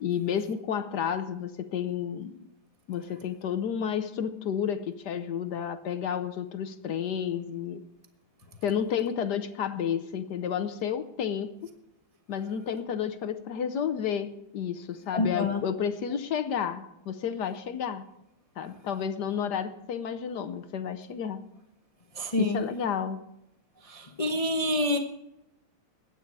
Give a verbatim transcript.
E mesmo com atraso, você tem, você tem toda uma estrutura que te ajuda a pegar os outros trens. E você não tem muita dor de cabeça, entendeu? A não ser o tempo, mas não tem muita dor de cabeça para resolver isso, sabe? Uhum. Eu, eu preciso chegar, você vai chegar, sabe? Talvez não no horário que você imaginou, mas você vai chegar. Sim. Isso é legal. E